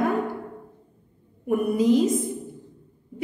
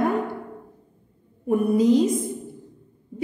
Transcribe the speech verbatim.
उन्नीस